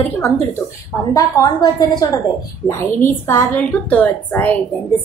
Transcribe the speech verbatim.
வரைக்கும் வந்துடுது. வந்தா கான்வெர்ஸ் என்ன சொல்றது? Line is parallel to third side. Then this